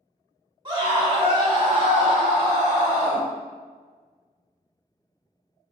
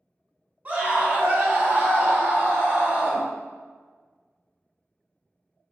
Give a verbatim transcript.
(no speech)